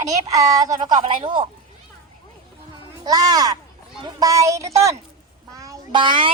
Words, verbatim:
อันนี้อ่าส่วนประกอบอะไรลูกรากหรือใบหรือต้นใบใบ